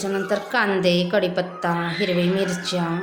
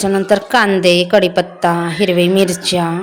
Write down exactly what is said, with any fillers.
त्यानंतर कांदे, कढीपत्ता, हिरवी मिरच्या,